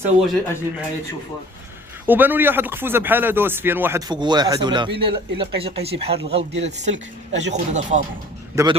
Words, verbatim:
واش اجي معايا تشوفوها. وبانوا لي واحد القفوزه بحال هذا سفيان، واحد فوق واحد ولا الا لقيتي لقيتي بحال الغلط ديال السلك اجي خذ هذا فابور. دابا